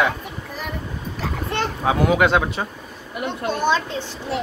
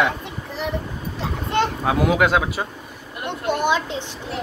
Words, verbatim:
आप मोमो कैसा बच्चों? बहुत टेस्टी है।